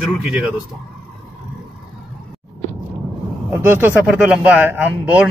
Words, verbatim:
जरूर कीजिएगा दोस्तों। अब दोस्तों सफर तो लंबा है, हम बोर